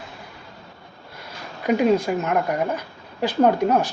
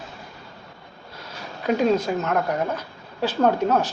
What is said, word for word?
Continuous ಆಗಿ ಮಾಡೋಕ್ಕಾಗಲ್ಲ, ಎಷ್ಟು ಮಾಡ್ತೀನೋ ಅಷ್ಟು.